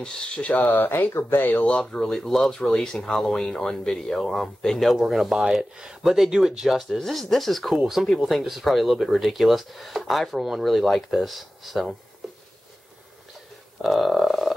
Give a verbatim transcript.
Uh, Anchor Bay loves, rele loves releasing Halloween on video. Um, they know we're going to buy it, but they do it justice. This, this is cool. Some people think this is probably a little bit ridiculous. I, for one, really like this. So, uh,